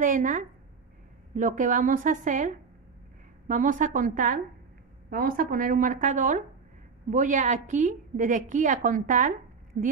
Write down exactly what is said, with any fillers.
cadena, lo que vamos a hacer, vamos a contar, vamos a poner un marcador, voy a aquí, desde aquí a contar